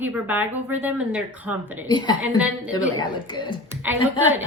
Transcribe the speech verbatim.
paper bag over them and they're confident. Yeah. And then they'll be like, I look good. I look good.